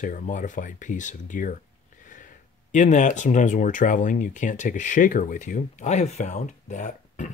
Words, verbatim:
say, or a modified piece of gear. In that, sometimes when we're traveling, you can't take a shaker with you. I have found that